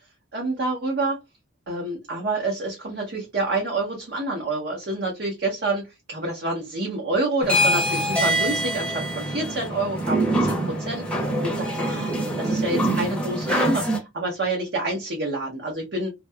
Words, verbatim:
ähm, darüber. Ähm, aber es es kommt natürlich der eine Euro zum anderen Euro. Es sind natürlich gestern ich glaube, das waren sieben Euro. Das war natürlich super günstig. Anstatt von vierzehn Euro kamen vierzehn Prozent. Und ich dachte: „Ja, das ist ja jetzt keine große Sache.“ Aber es war ja nicht der einzige Laden. Also, ich bin